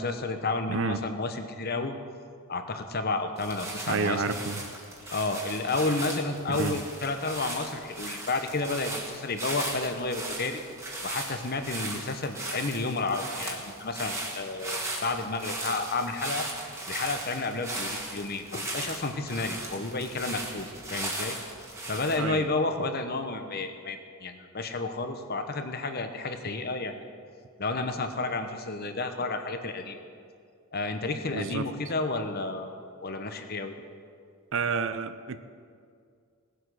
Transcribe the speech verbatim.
مسلسل اتعمل منه مثلا امم مواسم كتير قوي، اعتقد سبع او ثمان او تسع ايوه مواسم. عارفه. اه الاول مثلا اول مم. ثلاث اربع مواسم حلوين، بعد كده بدا المسلسل يبوخ، بدا ان هو يبقى تجاري. وحتى سمعت ان المسلسل بيتعمل يوم العرض، يعني انت مثلا آه، بعد المغرب ه- اعمل حلقه، الحلقه بتتعمل قبلها بيومين، ما بيبقاش اصلا في سيناريو، هو بيبقى اي كلام مكتوب، فاهم ازاي؟ فبدا ان هو ايوه يبوخ، وبدا ان هو ما ما- ما- يعني ما يبقاش حلو خالص. فاعتقد ان دي حاجه دي حاجه سيئه يعني. لو انا مثلا هتفرج على مسلسل زي ده، هتفرج على الحاجات القديمه. آه، انت ليك في القديم بالظبط. وكده، ولا ولا مالكش فيه قوي؟ آه